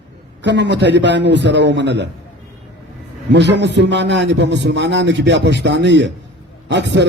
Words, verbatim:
کومه مطالبه مو سره ومنله. موږ مسلمانان په مسلمانانو کې بیا پښتانه یې اکثر